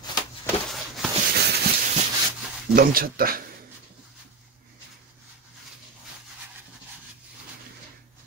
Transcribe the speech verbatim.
넘쳤다.